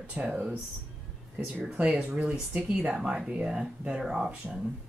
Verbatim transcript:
toes. Because your clay is really sticky, that might be a better option.